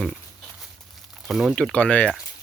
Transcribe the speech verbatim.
คนนู้นจุดก่อนเลยอ่ะ